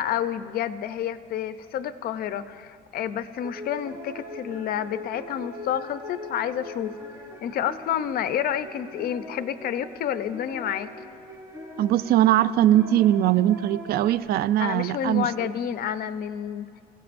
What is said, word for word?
قوي بجد. هي في في استاد القاهرة. آه، بس المشكلة ان التيكتس ال- بتاعتها نصها خلصت، فعايزة اشوف. انتي اصلا ايه رأيك؟ انت ايه، بتحبي الكاريوكي ولا ايه الدنيا معاكي؟ بصي، وانا عارفه ان انتي من معجبين كاريوكا قوي، انا فانا مش من لا مش. المعجبين، انا من